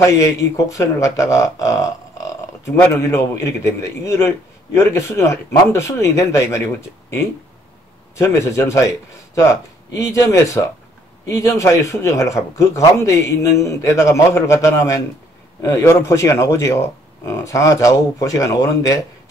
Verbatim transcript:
사이에 이 곡선을 갖다가 어, 어, 중간으로 일러보면 이렇게 됩니다. 이거를 이렇게 수정, 마음대로 수정이 된다 이 말이고, 이 점에서 점 사이. 자, 이 점에서 이 점 사이 수정하려고 하면 그 가운데 있는 데다가 마우스를 갖다 놓으면 어, 이런 표시가 나오지요. 어, 상하 좌우 표시가 나오는데